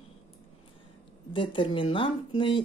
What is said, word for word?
Детермінантний